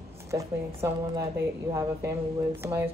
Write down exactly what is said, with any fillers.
It's definitely someone that they, you have a family with, somebody